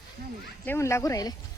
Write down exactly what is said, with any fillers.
लय ऊन लागू राहिले.